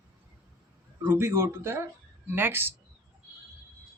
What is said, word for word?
Ruby, go to the next